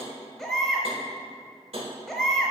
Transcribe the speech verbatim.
(no speech)